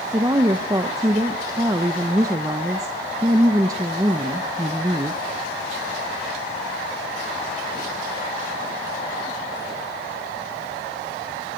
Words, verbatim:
With all your faults, you won't tell even little lies, not even to a woman, I believe.